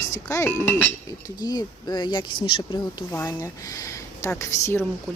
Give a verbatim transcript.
стікає, і тоді якісніше приготування. Так, в сірому кольорі.